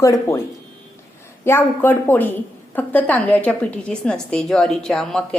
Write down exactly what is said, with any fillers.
उकडपोळी. या उकडपोळी फक्त तांदळाच्या पिठीचीच नसते, ज्वारीच्या, मक्या